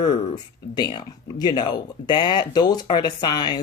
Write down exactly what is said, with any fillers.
them, you know, that those are the signs